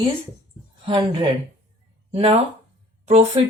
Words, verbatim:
is one hundred. Now profit